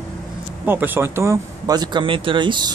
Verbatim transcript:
Bom pessoal, então basicamente era isso.